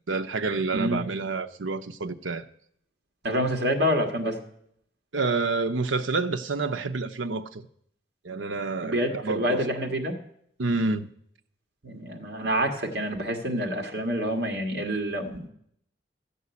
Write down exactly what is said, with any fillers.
ده الحاجة اللي أنا امم بعملها في الوقت الفاضي بتاعي. افلام مسلسلات بقى ولا افلام بس؟ أه مسلسلات، بس أنا بحب الأفلام أكتر. يعني أنا بجد في لما الوقت اللي بص. احنا فيه ده. امم يعني انا انا عكسك، يعني انا بحس ان الافلام اللي هما يعني ال-